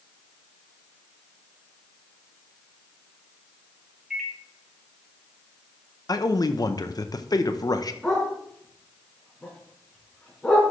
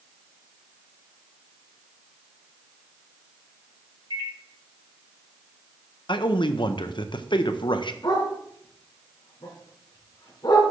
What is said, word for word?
I only wonder that the fate of Russia